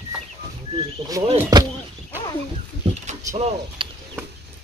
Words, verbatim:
चलो